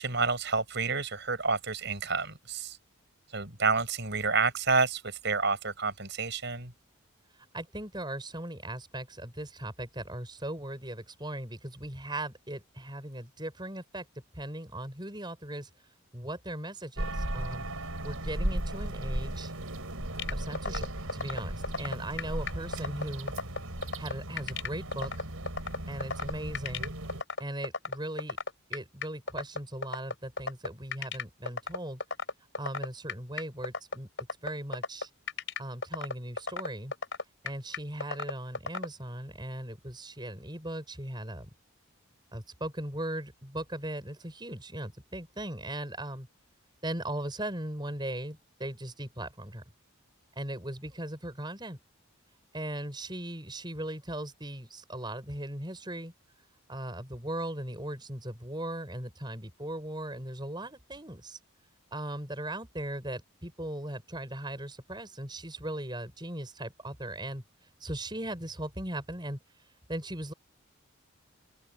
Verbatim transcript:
Do models help readers or hurt authors' incomes? So balancing reader access with fair author compensation. I think there are so many aspects of this topic that are so worthy of exploring because we have it having a differing effect depending on who the author is, what their message is. Um, we're getting into an age of censorship, to be honest. And I know a person who had a, has a great book, and it's amazing, and it really it really questions a lot of the things that we haven't been told um, in a certain way, where it's it's very much um, telling a new story. And she had it on Amazon, and it was she had an ebook, she had a a spoken word book of it. It's a huge, you know, it's a big thing. And um, then all of a sudden, one day, they just deplatformed her, and it was because of her content. And she she really tells the a lot of the hidden history uh, of the world and the origins of war and the time before war. And there's a lot of things um, that are out there that people have tried to hide or suppress. And she's really a genius type author. And so she had this whole thing happen, and then she was